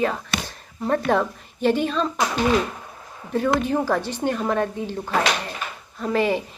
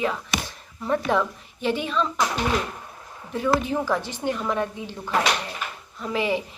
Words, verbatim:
या मतलब यदि हम अपने विरोधियों का, जिसने हमारा दिल दुखाया है, हमें